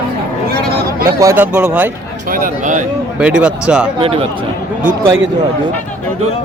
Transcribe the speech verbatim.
এটা কয় দাঁত বড় ভাই? ছয় দাঁত ভাই। বেডি বাচ্চা। বেডি বাচ্চা। দুধ কয় কেজি হয়? দুধ দুধ